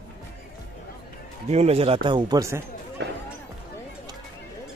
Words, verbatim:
View नजर आता है ऊपर से।